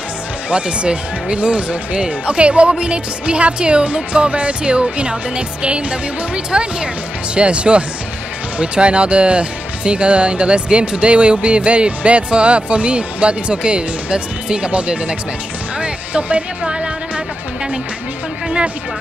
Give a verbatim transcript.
What to say? We lose, okay. Okay, well, we need to, we have to look over to, you know, the next game that we will return here. Yeah, sure. We try now to think uh, in the last game. Today will be very bad for uh, for me, but it's okay. Let's think about the, the next match. All right. จบไปเรียบร้อยแล้วนะคะกับผลการแข่งขันที่ค่อนข้างน่าผิดหวัง